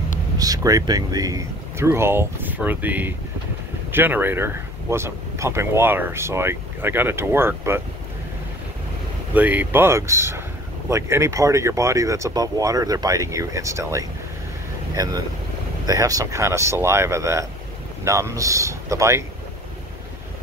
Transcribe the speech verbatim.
scraping the through hull for the generator wasn't pumping water, so I, I got it to work, but the bugs, like any part of your body that's above water, they're biting you instantly. And then they have some kind of saliva that numbs the bite.